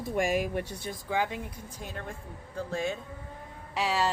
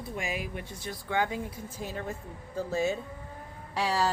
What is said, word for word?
way, which is just grabbing a container with the lid and